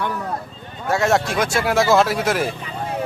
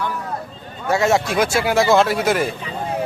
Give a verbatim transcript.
দেখা যাক কি হচ্ছে এখানে, দেখো হাটের ভিতরে।